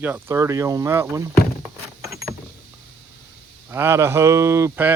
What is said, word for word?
Got thirty on that one. Idaho, Pat.